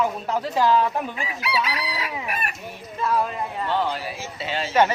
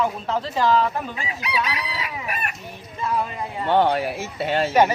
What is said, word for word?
Quần tàu tới tám mươi mấy cái cá nè. Sao vậy? Ồ, ít tệ rồi.